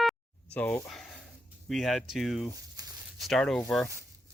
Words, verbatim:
So we had to start over